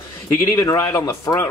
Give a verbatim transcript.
You can even ride on the front